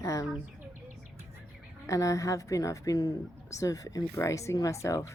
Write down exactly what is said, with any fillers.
um, and I have been, I've been sort of embracing myself